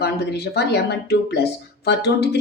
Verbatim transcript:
conjugation for m and two plus. For twenty-three